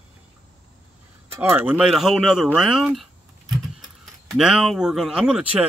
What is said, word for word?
All right, we made a whole nother round. Now we're gonna, I'm gonna check